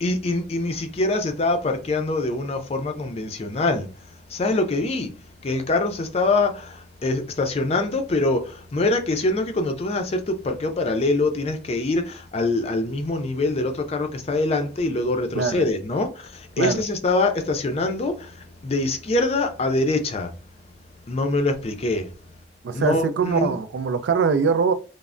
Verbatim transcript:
Y, y, y ni siquiera se estaba parqueando de una forma convencional. ¿Sabes lo que vi? Que el carro se estaba eh, estacionando, pero no era que sino que cuando tú vas a hacer tu parqueo paralelo tienes que ir al, al mismo nivel del otro carro que está adelante y luego retrocede, claro. ¿no? Claro. Este se estaba estacionando de izquierda a derecha. No me lo expliqué. O sea, no, así como, no. como los carros de Yo Robot.